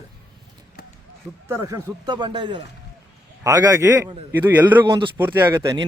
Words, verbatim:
ಸುತ್ತ ರಕ್ಷಣೆ ಸುತ್ತ ಬಂಡೆ ಇದೆಯಲ್ಲ, ಹಾಗಾಗಿ ಇದು ಎಲ್ರಿಗೂ ಒಂದು ಸ್ಫೂರ್ತಿ ಆಗುತ್ತೆ. ನೀನು